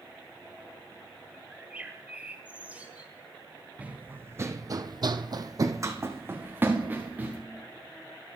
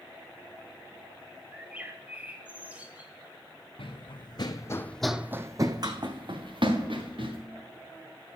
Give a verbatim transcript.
(no speech)